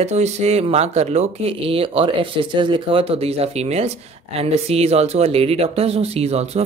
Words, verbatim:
तो इसे मार्क कर लो कि ए और एफ सिस्टर्स लिखा हुआ है तो these are females and C is also a lady doctor, so C is also